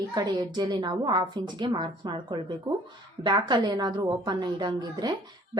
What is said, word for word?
ಈ ಕಡೆ ಎಡ್ಜಲ್ಲಿ ನಾವು ಹಾಫ್ ಇಂಚ್ಗೆ ಮಾರ್ಕ್ ಮಾಡ್ಕೊಳ್ಬೇಕು. ಬ್ಯಾಕಲ್ಲಿ ಏನಾದರೂ ಓಪನ್ ಇಡಂಗಿದ್ರೆ